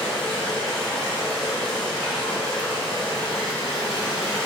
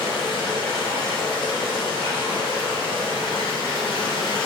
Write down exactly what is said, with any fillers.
(no speech)